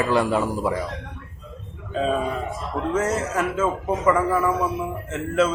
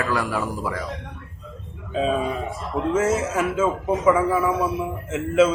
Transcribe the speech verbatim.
എന്താണെന്ന് പറയാമോ? പൊതുവേ എൻ്റെ ഒപ്പം പടം കാണാൻ വന്ന എല്ലാവരും